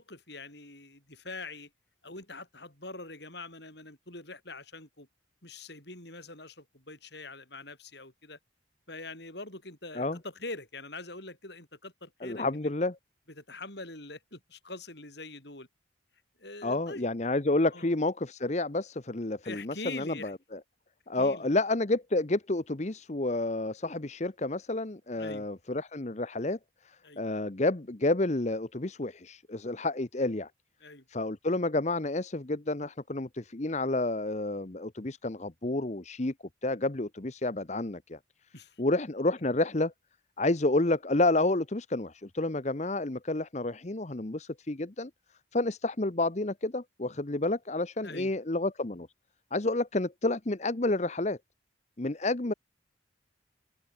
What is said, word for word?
موقف يعني دفاعي أو أنت حتى هتبرر يا جماعة ما أنا ما أنا طول الرحلة عشانكم، مش سايبينّي مثلًا أشرب كوباية شاي على مع نفسي أو كده، فيعني برضُك أنت آه، كتّر خيرك، يعني أنا عايز أقول لك كده أنت كتّر خيرك الحمد إنّك لله. بتتحمّل ال الأشخاص اللي زي دول. آآ آه، طيب يعني عايز أقول لك آه، في موقف سريع بس في ال في ال احكِ مثلًا إن أنا ب لي، ب احكِ آه، لي. لأ أنا جِبت جِبت أوتوبيس وصاحب الشركة مثلًا أيوه، آآ، في رحلة من الرحلات أيوه، آآ، جاب جاب الأوتوبيس وِحِش، إذ الحق يتقال يعني، أيوه، فقُلت لهم: "يا جماعة أنا آسف جدًا إحنا كنا متفقين على آآ، أوتوبيس كان غبّور وشيك وبتاع، جاب لي أوتوبيس يبعد عنك يعني." ورحنا رُحنا الرحلة عايز أقول لك لا، لأ هو الأوتوبيس كان وِحِش، قُلت لهم: "يا جماعة المكان اللي إحنا رايحينه هننبسط فيه جدًا فنستحمل بعضينا كده واخد لي بالك، علشان أيوه. إيه، لغاية لمّا نوصل." عايز أقول لك كانت طلعت من أجمل الرحلات، من أجمل